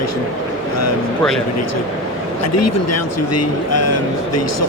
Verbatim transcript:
Um, Brilliant. We need to, and even down to the um, the